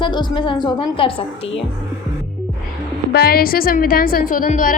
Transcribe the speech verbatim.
संसद उसमें संशोधन कर सकती है। बारहवें संविधान संशोधन द्वारा